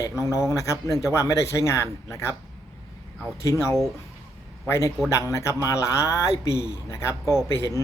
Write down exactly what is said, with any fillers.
แจกน้องๆนะครับเนื่องจากว่าไม่ได้ใช้งานนะครับเอาทิ้งเอาไว้ในโกดังนะครับมาหลายปีนะครับก็ไปเห็น